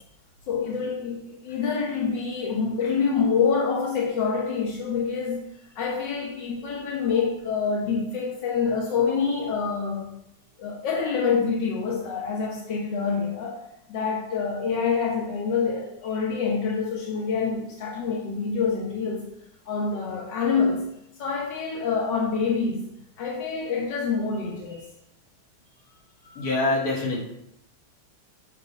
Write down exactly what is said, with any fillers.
So either either it will be it will be more of a security issue, because I feel people will make uh, deepfakes and uh, so many uh, uh, irrelevant videos, uh, as I've stated earlier, that uh, A I has uh, you know they already entered the social media and started making videos and reels on uh, animals. So I feel uh, on babies, I feel it is more dangerous. Yeah, definitely.